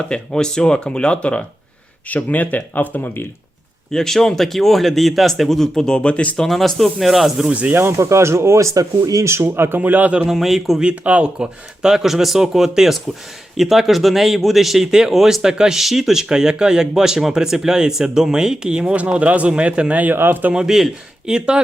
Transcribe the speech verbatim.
ось цього акумулятора, щоб мити автомобіль. Якщо вам такі огляди і тести будуть подобатись, то на наступний раз, друзі, я вам покажу ось таку іншу акумуляторну мийку від Алко, також високого тиску. І також до неї буде ще йти ось така щіточка, яка, як бачимо, прицепляється до мийки і можна одразу мити нею автомобіль. І так